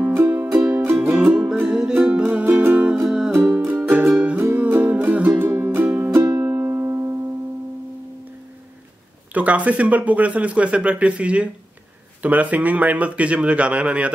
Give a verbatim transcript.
तो काफी simple progression, इसको ऐसे प्रैक्टिस कीजिए। तो मेरा सिंगिंग माइंड मत कीजिए, मुझे गाना गाना नहीं आता।